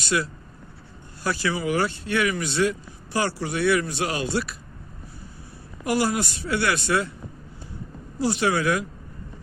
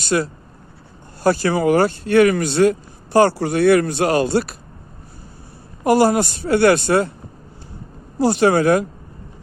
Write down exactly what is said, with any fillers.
hakemi olarak yerimizi, parkurda yerimizi aldık. Allah nasip ederse muhtemelen